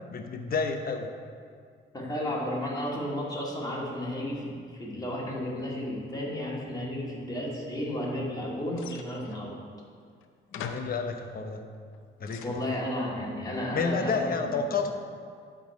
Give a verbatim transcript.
بتضايق قوي. تخيل عبد الرحمن انا طول الماتش اصلا عارف ان هيجي في, في لو احنا ما جبناش الثاني عارف ان هيجي في الدقيقه تسعين وهنرجع جون مش هنعرف نعوض. مين اللي قال لك الحوار ده؟ غريب والله. انا يعني انا بالاداء يعني توقعته